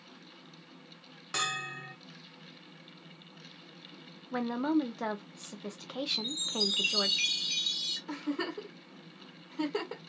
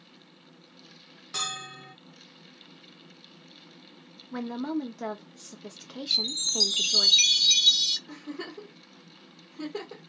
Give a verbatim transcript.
When the moment of sophistication came to George...